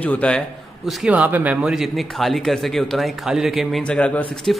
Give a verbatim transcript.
जो होता है उसकी वहाँ पे मेमोरी जितनी खाली कर सके उतना ही खाली रखें। मीन्स अगर आपके पास सिक्सटी